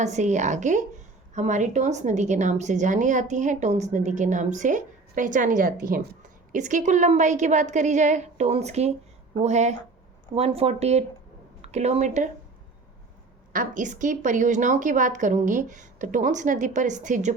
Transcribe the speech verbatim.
से ये आगे हमारी टोंस नदी के नाम से जानी जाती हैं, टोंस नदी के नाम से पहचानी जाती हैं। इसकी कुल लंबाई की बात करी जाए टोंस की, वो है एक सौ अड़तालीस किलोमीटर। अब इसकी परियोजनाओं की बात करूंगी तो टोंस नदी पर स्थित जो